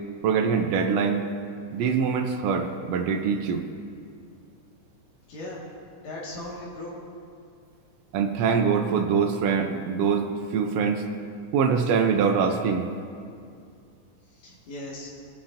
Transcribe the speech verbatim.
forgetting a deadline. These moments hurt, but they teach you. And thank God for those friends, those few friends who understand without asking.